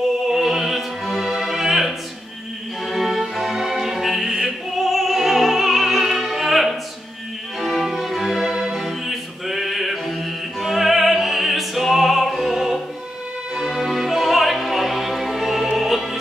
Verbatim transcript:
(no speech)